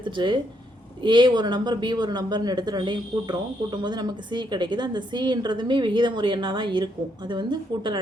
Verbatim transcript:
எடுத்துகிட்டு ஏ ஒரு number B ஒரு நம்பர்னு எடுத்து ரெண்டையும் கூட்டுறோம். கூட்டும்போது நமக்கு சி கிடைக்குது. அந்த சின்றதுமே விகிதமுறை எண்ணாக தான் இருக்கும். அது வந்து கூட்டல்